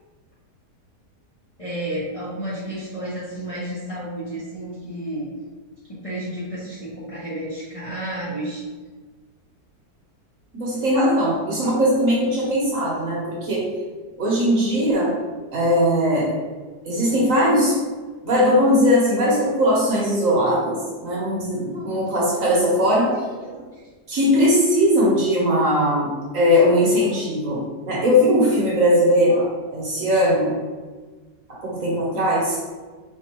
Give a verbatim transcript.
É, algumas questões assim mais de saúde assim que, que prejudicam esses que compram remédios caros. Você tem razão. Isso é uma coisa também que eu tinha pensado, né? Porque hoje em dia é, existem vários, vai- vamos dizer assim, várias populações isoladas, né? Vamos dizer- vamos classificar dessa forma, que precisam de uma, é, um incentivo, né? Eu vi um filme brasileiro esse ano, há pouco tempo atrás,